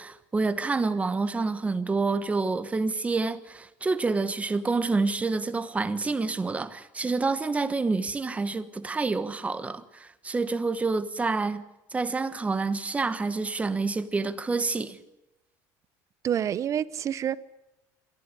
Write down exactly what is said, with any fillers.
我也看了网络上的很多就分析，就觉得其实工程师的这个环境什么的，其实到现在对女性还是不太友好的，所以最后就在再三考量之下，还是选了一些别的科系。对，因为其实